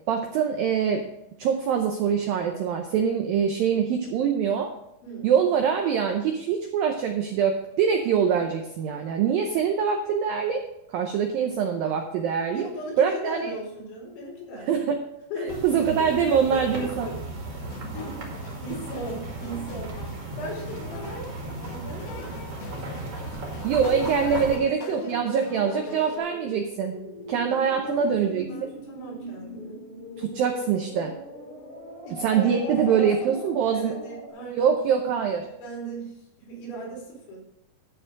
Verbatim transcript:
Baktın e, çok fazla soru işareti var. Senin e, şeyine hiç uymuyor. Yol var abi yani. Hiç hiç uğraşacak bir şey de yok. Direkt yol vereceksin yani. yani. Niye? Senin de vaktin değerli. Karşıdaki insanın da vakti değerli. Yok, bırak da hani... olsun canım. Benimki değerli. Kız o kadar deme, onlar da insan. Yok, engellemene gerek yok. Yazacak yazacak cevap vermeyeceksin. Kendi hayatına döneceksin. Tutacaksın işte. Sen diyette de böyle yapıyorsun, boğazın... Yok yok hayır. Ben de irade sıfır.